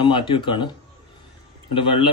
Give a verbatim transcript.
മാറ്റി വെക്കാണ്. എന്നിട്ട് വെള്ളം